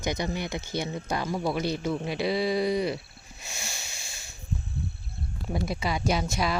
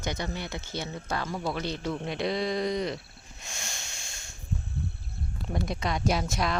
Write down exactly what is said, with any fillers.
จะเจ้าแม่ตะเคียนหรือเปล่ามาบอกเลขดูเนี่ยเด้อบรรยากาศยามเช้า